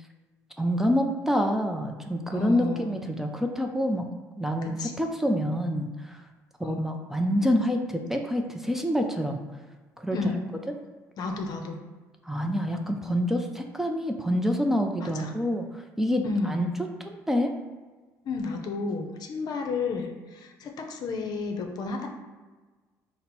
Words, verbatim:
정감없다. 좀 그런 느낌이 어, 들더라. 그렇다고 막 나는 그치. 세탁소면 더 어, 막 완전 화이트, 백 화이트 새 신발처럼 그럴 줄 응. 알았거든? 나도, 나도. 아니야. 약간 번져서, 색감이 번져서 나오기도 맞아. 하고 이게 안 응. 좋던데? 응, 나도 신발을 세탁소에 몇 번 하다